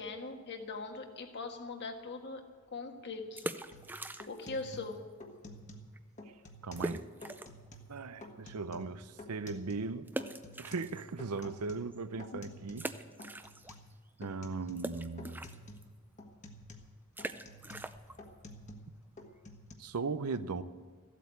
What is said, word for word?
pequeno, redondo e posso mudar tudo com um clique. O que eu sou? Calma aí. Ai, deixa eu usar o meu cerebelo. Usar o meu cérebro pra pensar aqui. Hum... Sou redondo.